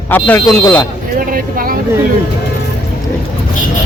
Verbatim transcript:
আপনার কোনগুলা?